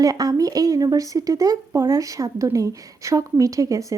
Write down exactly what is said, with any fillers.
তাহলে আমি এই ইউনিভার্সিটিতে পড়ার সাধ্য নেই, শখ মিটে গেছে।